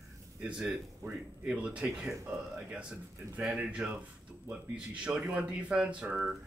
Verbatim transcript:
Is it, were you able to take, uh, I guess, advantage of what B C showed you on defense, or